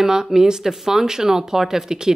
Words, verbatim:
means the functional part of the kidney.